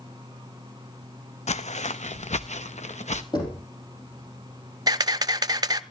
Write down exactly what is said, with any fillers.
(no speech)